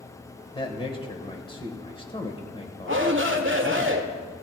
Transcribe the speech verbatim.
That mixture might suit my stomach. It might